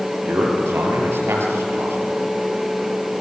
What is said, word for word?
You're as fast as possible.